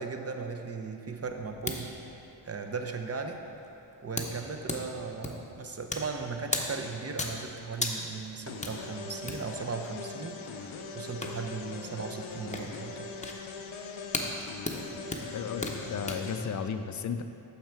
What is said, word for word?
جدا وقالت لي في فرق ملحوظ، ده اللي شجعني وكملت بقى. بس طبعا ما كانش فرق كبير، انا كنت حوالي من ستة وخمسين او سبعة وخمسين وصلت لحد سبعة وستين دلوقتي. حلو قوي، ده انجاز عظيم. بس انت